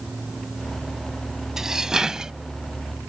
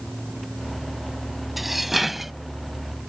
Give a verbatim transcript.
(no speech)